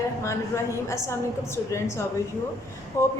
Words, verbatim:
Rahmanir Rahim. Assalamu alaikum students, how are you? Hope